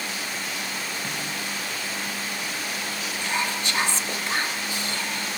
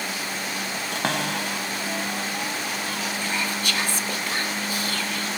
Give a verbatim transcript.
You have just begun hearing